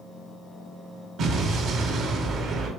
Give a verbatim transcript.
(no speech)